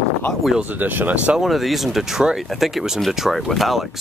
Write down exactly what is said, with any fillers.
Hot Wheels edition. I saw one of these in Detroit. I think it was in Detroit with Alex.